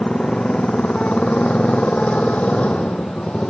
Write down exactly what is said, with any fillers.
(no speech)